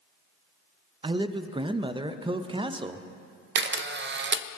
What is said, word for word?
I lived with grandmother at Cove Castle.